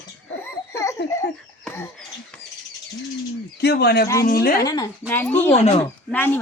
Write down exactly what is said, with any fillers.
के भने बुनुले नानी